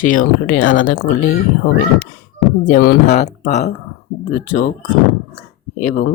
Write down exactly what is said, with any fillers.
সেই অংশটি আলাদা করলেই হবে, যেমন হাত, পা, দু চোখ এবং